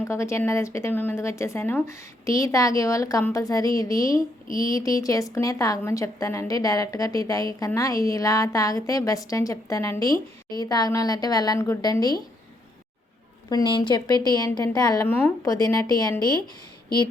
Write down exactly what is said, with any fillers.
ఇంకొక చిన్న రెసిపీతో మీ ముందుకు వచ్చేసాను. టీ తాగే వాళ్ళు కంపల్సరీ ఇది ఈ టీ చేసుకునే తాగమని చెప్తానండి. డైరెక్ట్గా టీ తాగే కన్నా ఇది ఇలా తాగితే బెస్ట్ అని చెప్తానండి. టీ తాగిన వాళ్ళంటే వెళ్ళని గుడ్ అండి. ఇప్పుడు నేను చెప్పే టీ ఏంటంటే అల్లము పుదీనా టీ అండి. ఈ